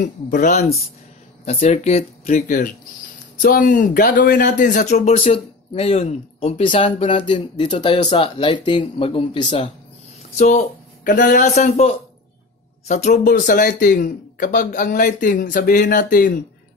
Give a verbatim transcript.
branch na circuit breaker. So ang gagawin natin sa troubleshoot ngayon, umpisahan po natin dito tayo sa lighting mag-umpisa. So kadalasan po sa trouble sa lighting, kapag ang lighting sabihin natin